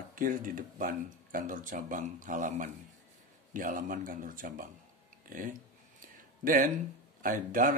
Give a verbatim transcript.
parkir di depan kantor cabang halaman, di halaman kantor cabang. Okay. Then I direct